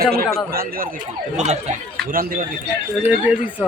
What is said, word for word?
ঘুরান দেওয়ার কিছু ঘুরান দেওয়ার কিছু